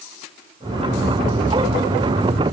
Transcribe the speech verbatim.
(no speech)